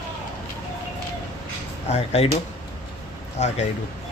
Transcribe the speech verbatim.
આ કાઢ્યું આ કાઢ્યું